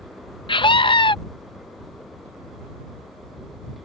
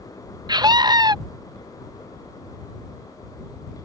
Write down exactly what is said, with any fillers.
(no speech)